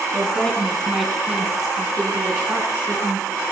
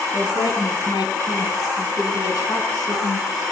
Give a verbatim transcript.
Or frightened might be the word sharp, certain